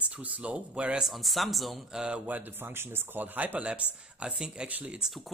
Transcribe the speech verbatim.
it's too slow, whereas on Samsung, uh, where the function is called hyperlapse, I think actually it's too quick.